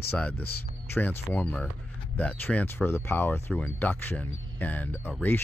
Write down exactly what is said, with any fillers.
inside this transformer that transfer the power through induction and a ratio